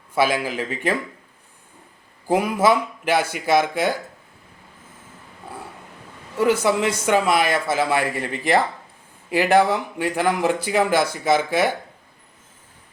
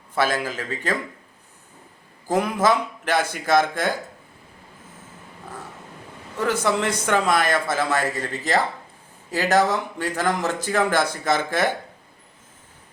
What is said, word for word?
ഫലങ്ങൾ ലഭിക്കും. കുംഭം രാശിക്കാർക്ക് ഒരു സമ്മിശ്രമായ ഫലമായിരിക്കും ലഭിക്കുക. ഇടവം, മിഥുനം, വൃശ്ചികം രാശിക്കാർക്ക്